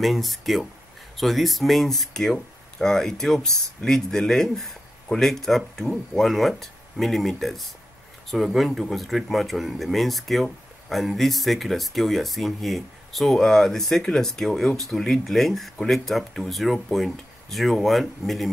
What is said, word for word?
main scale. So this main scale, uh, it helps lead the length, collect up to one what millimeters. So we're going to concentrate much on the main scale and this circular scale you are seeing here. So uh, the circular scale helps to lead length, collect up to zero point zero one millimeters.